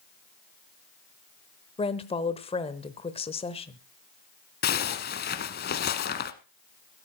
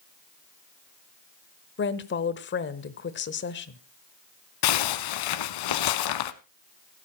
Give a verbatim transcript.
Friend followed friend in quick succession.